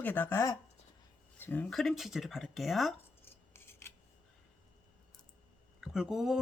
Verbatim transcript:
여기다가 지금 크림치즈를 바를게요. 골고루